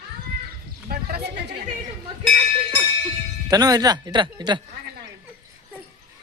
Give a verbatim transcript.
తను ఇట్రా ఇట్రా ఇట్రా